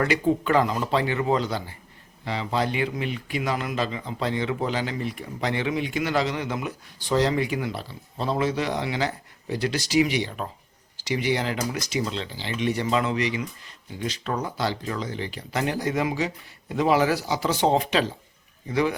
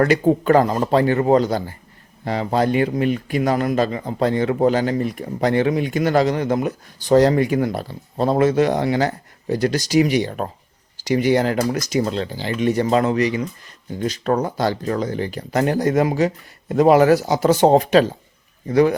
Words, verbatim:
Already കുക്കഡാണ്, നമ്മുടെ പനീർ പോലെ തന്നെ. പനീർ മിൽക്കിൽ നിന്നാണ് ഉണ്ടാക്കുന്നത്. പനീർ പോലെ തന്നെ മിൽക്ക് പനീർ മിൽക്കിൽ നിന്ന് ഉണ്ടാക്കുന്നത്, ഇത് നമ്മൾ സോയ മിൽക്കിൽ നിന്ന് ഉണ്ടാക്കുന്നു. അപ്പോൾ നമ്മളിത് അങ്ങനെ വെച്ചിട്ട് സ്റ്റീം ചെയ്യാം കേട്ടോ. സ്റ്റീം ചെയ്യാനായിട്ട് നമുക്ക് സ്റ്റീമറിലിട്ട്, ഞാൻ ഇഡ്ഡലി ചെമ്പാണ് ഉപയോഗിക്കുന്നത്. നിങ്ങൾക്ക് ഇഷ്ടമുള്ള താല്പര്യമുള്ള ഇതിൽ വയ്ക്കാം. തന്നെയല്ല ഇത് നമുക്ക് ഇത് വളരെ അത്ര സോഫ്റ്റ് അല്ല. ഇത്